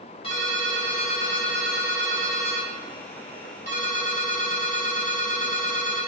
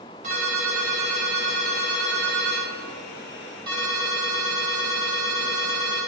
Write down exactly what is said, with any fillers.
(no speech)